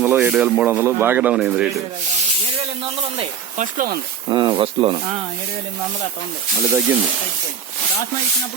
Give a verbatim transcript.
ఏడు వేల మూడు వందలు బాగా డౌన్ అయింది రేటు. ఏడు వేల ఎనిమిది వందలు ఉంది ఫస్ట్ లో ఉంది ఫస్ట్ లో ఏడు వేల ఎనిమిది వందలు అట్లా ఉంది, మళ్ళీ తగ్గింది.